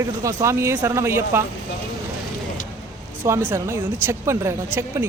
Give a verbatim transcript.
இருக்கோம். சுவாமியே சரணம் ஐயப்பா, சுவாமி சரணம். இது வந்து செக் பண்ணுற இடம். செக் பண்ணி